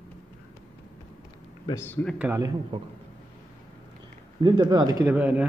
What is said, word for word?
بس نأكل عليها وخلاص. نبدأ بقى بعد كده بقى